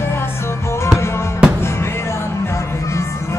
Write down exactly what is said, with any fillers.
(no speech)